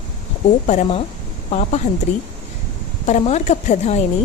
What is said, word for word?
ఓ పరమ పాపహంత్రి, పరమార్గ ప్రదాయిని